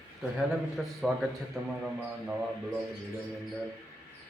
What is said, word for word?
તો હેલો મિત્રો, સ્વાગત છે તમારામાં નવા બ્લોગ વિડીયોની અંદર.